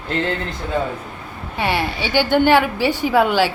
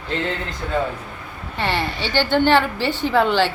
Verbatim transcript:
এই যে জিনিসটা দেওয়া হয়েছে, হ্যাঁ এটার জন্য আরো বেশি ভালো লাগে।